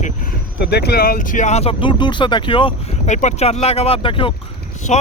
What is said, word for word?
के तो देख रहल छी अहाँ सब दूर दूर से देखियो एहि पर चढ़ला के बाद देखियो